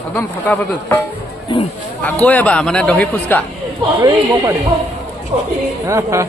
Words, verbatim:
একদম ফাটা ফাটো আকৌ এবাৰ মানে দহি ফুচকা এই মোক পাৰি